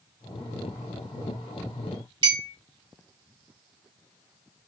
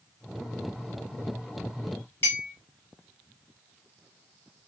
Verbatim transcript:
(no speech)